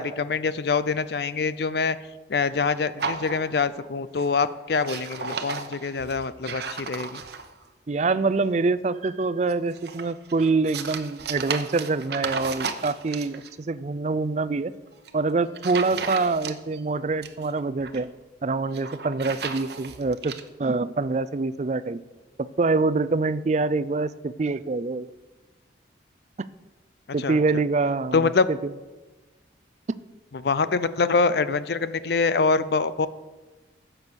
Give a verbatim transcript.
Recommend या सुझाव देना चाहेंगे जो मैं अ, जहाँ जा, जिस जगह मैं जा सकूँ, तो आप क्या बोलेंगे, मतलब कौन सी जगह ज्यादा मतलब अच्छी रहेगी? यार मतलब मेरे हिसाब से तो अगर जैसे तुम्हें फुल एकदम एडवेंचर करना है और काफ़ी अच्छे से घूमना वूमना भी है, और अगर थोड़ा सा ऐसे मॉडरेट तुम्हारा बजट है अराउंड जैसे पंद्रह से बीस पंद्रह से बीस हज़ार टाइप, तब तो आई वुड रिकमेंड कि यार एक बार स्पीति होके आ जाओ। अच्छा स्पीति अच्छा। वैली का। तो मतलब स्पीति वहां पे मतलब एडवेंचर करने के लिए और ब, ब,